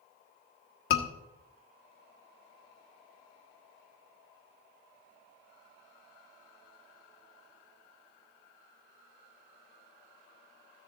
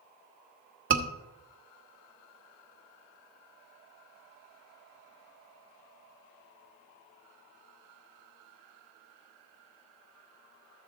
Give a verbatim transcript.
(no speech)